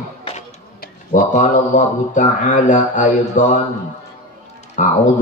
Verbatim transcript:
Wa qala Allah Ta'ala aidan a'udzu